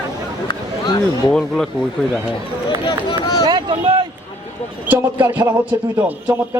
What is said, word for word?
বলগুলো কই কই রাখে। চমৎকার খেলা হচ্ছে দুই দল, চমৎকার।